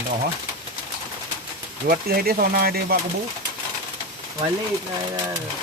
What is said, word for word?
Đó. Ruột tươi đi sau này đi bạc của bố. Quay lên